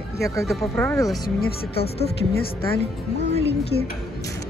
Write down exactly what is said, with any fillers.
Я когда поправилась, у меня все толстовки мне стали маленькие.